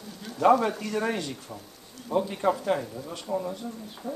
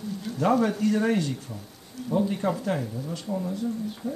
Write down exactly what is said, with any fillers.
Daar werd iedereen ziek van. Ook die kapitein. Dat was gewoon een...